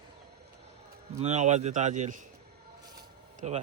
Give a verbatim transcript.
आवाज देता आज येईल. तर